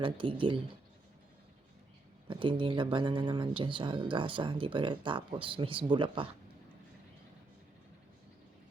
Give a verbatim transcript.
natigil. Matinding labanan na naman dyan sa Gaza, hindi pa natapos, may Hezbollah pa.